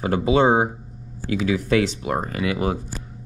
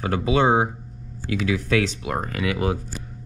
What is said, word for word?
For the blur, you can do face blur, and it will